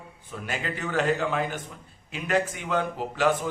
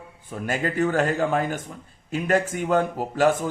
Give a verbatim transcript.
so negative रहेगा minus one, index even वो plus हो